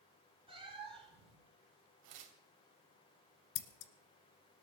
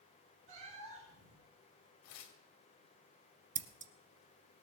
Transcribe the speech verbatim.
(no speech)